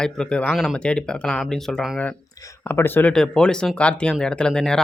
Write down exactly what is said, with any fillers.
வாய்ப்பு இருக்குது, வாங்க நம்ம தேடி பார்க்கலாம் அப்படின்னு சொல்கிறாங்க. அப்படி சொல்லிட்டு போலீஸும் கார்த்தியும் அந்த இடத்துலேருந்து நேராக